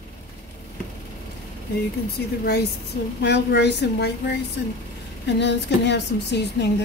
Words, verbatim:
There you can see the rice. It's wild rice and white rice, and, and then it's going to have some seasoning.